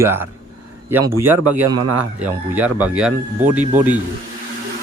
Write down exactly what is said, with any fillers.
buyar. Yang buyar bagian mana? Yang buyar bagian body-body.